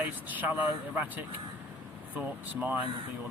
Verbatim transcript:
Shallow, erratic thoughts, mine will be all